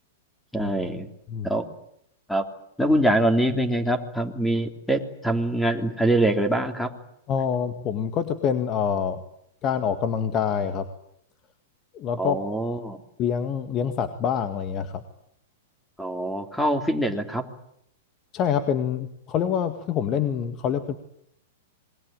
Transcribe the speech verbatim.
ใช่แล้วอืมครับแล้วคุณอย่างตอนนี้เป็นไงครับทำมีได้ทำงานอดิเรกอะไรบ้างครับเอ่อผมก็จะเป็นเอ่อการออกกำลังกายครับแล้วอ๋อก็เลี้ยงเลี้ยงสัตว์บ้างอะไรอย่างเงี้ยครับอ๋อเข้าฟิตเนสแล้วครับใช่ครับเป็นเขาเรียกว่าที่ผมเล่นเขาเรียกเป็น